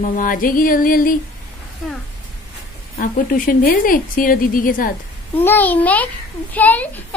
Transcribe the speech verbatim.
मम्मा आ जाएगी जल्दी जल्दी। हाँ। आपको ट्यूशन भेज दे सीरत दीदी के साथ? नहीं, मैं फिर